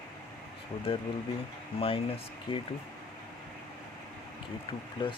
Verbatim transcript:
So there will be minus K two, K two plus